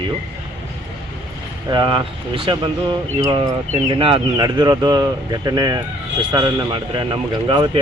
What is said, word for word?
ವಿಷಯ ಬಂದು ಇವತ್ತಿನ ದಿನ ಅದು ನಡೆದಿರೋದು ಘಟನೆ ವಿಸ್ತಾರಣೆ ಮಾಡಿದ್ರೆ ನಮ್ಮ ಗಂಗಾವತಿ